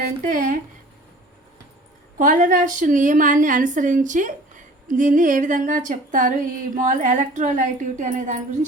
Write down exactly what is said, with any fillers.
అంటే కోలరాష్ నియమాన్ని అనుసరించి దీన్ని ఏ విధంగా చెప్తారు, ఈ మాల్ ఎలక్ట్రోలైటివిటీ అనే దాని గురించి